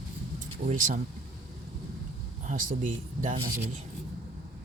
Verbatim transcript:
oil sump has to be done as well.